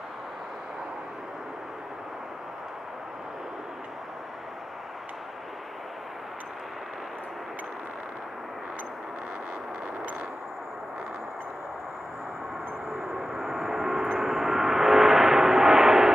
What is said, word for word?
(no speech)